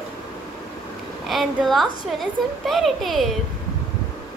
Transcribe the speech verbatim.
And the last one is imperative.